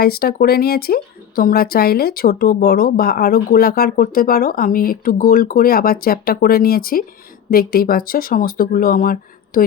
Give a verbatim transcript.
সাইজটা করে নিয়েছি। তোমরা চাইলে ছোট বড় বা আরও গোলাকার করতে পারো। আমি একটু গোল করে আবার চ্যাপটা করে নিয়েছি। দেখতেই পাচ্ছ সমস্তগুলো আমার তৈরি